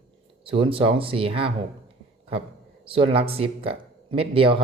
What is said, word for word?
ศูนย์ สอง สี่ ห้า หกครับส่วนหลักสิบก็เม็ดเดียวครับ